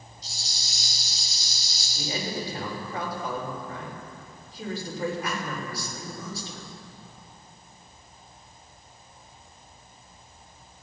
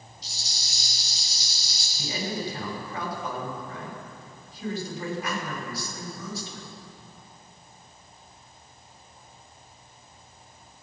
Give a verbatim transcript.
The end of the town, crowds follow her cry. Here is the brave admiral who has slain the monster.